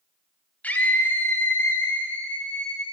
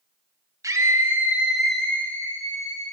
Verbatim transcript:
(no speech)